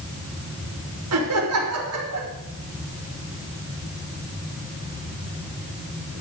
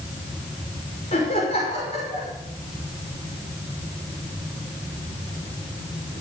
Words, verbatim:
(no speech)